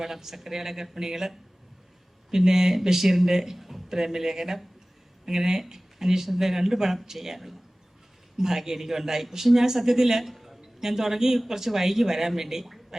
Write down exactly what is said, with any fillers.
സക്കറിയയുടെ ഗർഭിണികൾ, പിന്നെ ബഷീറിൻ്റെ പ്രേമലേഖനം, അങ്ങനെ അന്വേഷണത്തിൻ്റെ രണ്ട് പണം ചെയ്യാനുള്ള ഭാഗ്യം എനിക്കുണ്ടായി. പക്ഷെ ഞാൻ സത്യത്തിൽ ഞാൻ തുടങ്ങി കുറച്ച് വൈകി വരാൻ വേണ്ടി